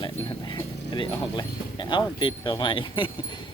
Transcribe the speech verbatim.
ได้ออกเลยเอาติดตัวใหม่